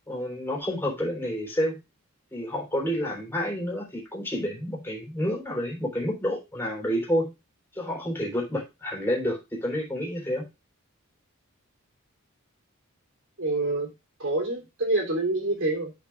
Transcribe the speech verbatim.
ờ, nó không hợp với lại nghề sale, thì họ có đi làm mãi đi nữa thì cũng chỉ đến một cái ngưỡng nào đấy, một cái mức độ nào đấy thôi, chứ họ không thể vượt bật hẳn lên được. Thì Tuấn Huy có nghĩ như thế không? Ừ, có chứ, tất nhiên là tôi nghĩ như thế rồi.